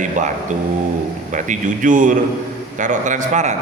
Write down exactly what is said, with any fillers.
batu, berarti jujur. Kalau transparan,